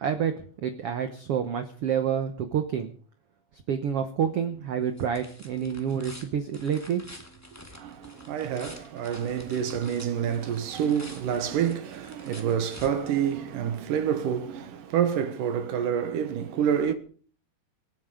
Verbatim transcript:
I bet it adds so much flavor to cooking. Speaking of cooking, have you tried any new recipes lately? I have. I made this amazing lentil soup last week. It was hearty and flavorful, perfect for the color evening, cooler evening.